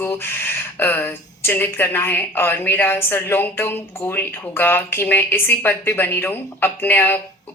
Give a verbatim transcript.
को चिन्हित करना है और मेरा सर लॉन्ग टर्म गोल होगा कि मैं इसी पद पे बनी रहूं, अपने